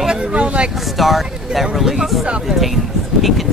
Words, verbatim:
With Rolex Stark that released detainees, he could